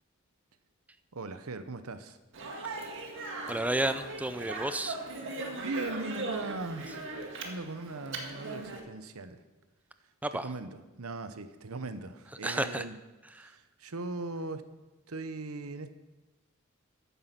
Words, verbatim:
Hola, Ger, ¿cómo estás? Hola Brian, ¿todo muy bien vos? Bien, bien, acá ando con una duda existencial. Te Apa, comento. No, sí, te comento. Eh, yo estoy en